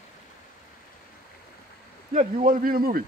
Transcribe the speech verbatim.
Yeah, you want to be in a movie.